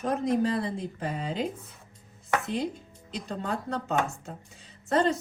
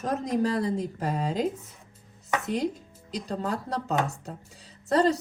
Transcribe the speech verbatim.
чорний мелений перець, сіль і томатна паста. Зараз